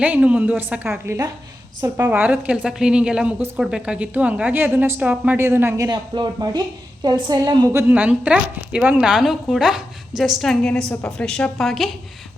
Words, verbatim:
ಇನ್ನೂ ಮುಂದುವರ್ಸೋಕ್ಕಾಗಲಿಲ್ಲ. ಸ್ವಲ್ಪ ವಾರದ ಕೆಲಸ ಕ್ಲೀನಿಂಗ್ ಎಲ್ಲ ಮುಗಿಸ್ಕೊಡ್ಬೇಕಾಗಿತ್ತು. ಹಂಗಾಗಿ ಅದನ್ನು ಸ್ಟಾಪ್ ಮಾಡಿ ಅದನ್ನು ಹಂಗೇ ಅಪ್ಲೋಡ್ ಮಾಡಿ ಕೆಲಸ ಎಲ್ಲ ಮುಗಿದ ನಂತರ ಇವಾಗ ನಾನು ಕೂಡ ಜಸ್ಟ್ ಹಂಗೇ ಸ್ವಲ್ಪ ಫ್ರೆಶ್ ಅಪ್ ಆಗಿ